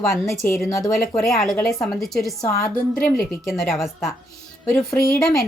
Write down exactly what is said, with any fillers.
വന്നു ചേരുന്നു. അതുപോലെ കുറേ ആളുകളെ സംബന്ധിച്ചൊരു സ്വാതന്ത്ര്യം ലഭിക്കുന്ന ഒരവസ്ഥ, ഒരു ഫ്രീഡം